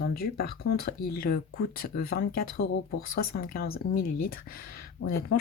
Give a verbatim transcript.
vendu. Par contre, il coûte vingt-quatre euros pour soixante-quinze millilitres. Honnêtement,